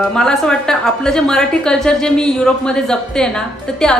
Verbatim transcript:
मला असं वाटतं आपलं जे मराठी कल्चर जे मी युरोपमध्ये जपते ना, तर ते